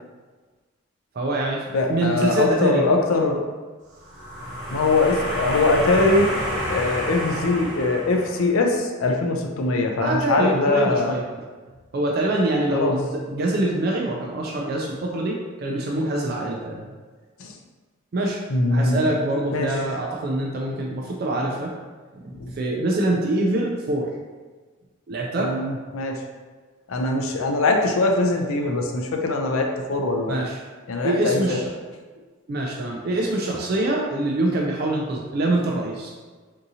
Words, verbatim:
فهو يعرف من سلسلة أتاري. أكتر. ما هو اسم هو اتاري اف زي اف سي اس ألفين وستمية، فانا مش عارف ده. هو تقريبا يعني لو الجهاز اللي في دماغي هو كان اشهر جهاز في الفتره دي، كانوا بيسموه جهاز العائله تقريبا. ماشي. هسالك برضه في لعبه اعتقد ان انت ممكن المفروض تبقى عارفها، في ريزيدنت ايفل فور لعبتها؟ ماشي. انا مش انا لعبت شويه في ريزيدنت ايفل بس مش فاكر انا لعبت فور ولا. ماشي. يعني ايه اسم الش... ماشي تمام. ايه اسم الشخصيه اللي اليوم كان بيحاول ينقذها؟ اللي هي بنت الرئيس.